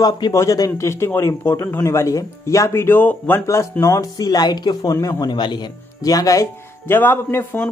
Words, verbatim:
तो आपकी बहुत ज़्यादा इंटरेस्टिंग और इम्पोर्टेंट होने वाली है। यह video one plus not C light के फ़ोन में होने वाली है। जी हाँ गाइज, जब आप अपने फ़ोन